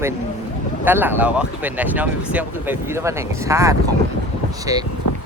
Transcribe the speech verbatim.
เป็นด้านหลังเราก็คือเป็น National Museum คือเป็นพิพิธภัณฑ์แห่งชาติของเช็ก